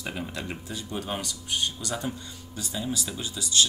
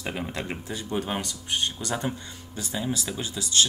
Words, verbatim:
Stawiamy tak, żeby też były dwa miejsca po przecinku. Zatem dostajemy z tego, że to jest trzy